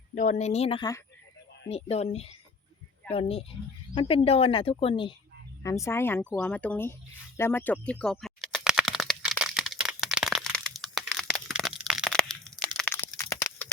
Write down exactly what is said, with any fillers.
ดอนในนี้นะคะนี่ดอนนี่ดอนนี้มันเป็นดอนน่ะทุกคนนี่หันซ้ายหันขวามาตรงนี้แล้วมาจบที่กอไผ่